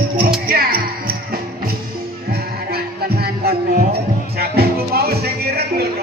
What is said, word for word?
Ya. Tenan kono. Jago mau sing ireng lho.